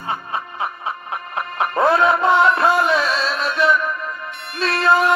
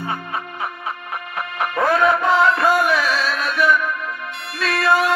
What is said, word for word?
(no speech)